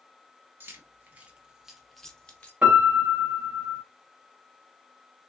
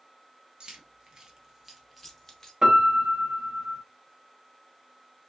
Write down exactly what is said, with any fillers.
(no speech)